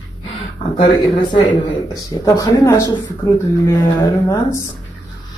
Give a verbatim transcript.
عن طريق الرسائل وهي الاشياء. طب خلينا اشوف فكرة الرومانس.